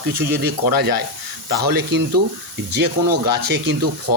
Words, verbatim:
কিছু যদি করা যায় তাহলে কিন্তু যে কোনো গাছে কিন্তু ফল